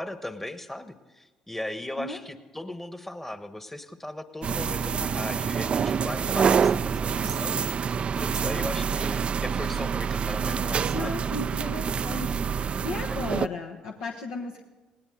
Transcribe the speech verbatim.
hora também, sabe. E aí eu acho que Uhum. todo mundo falava, você escutava a todo momento na rádio, e a gente vai fazer essa transmissão, isso aí eu acho que reforçou muito aquela memória, sabe. Ai, que interessante. E agora, a parte da música